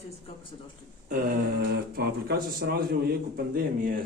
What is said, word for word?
Kako se došli? E, pa aplikacija se razvija u jeku pandemije.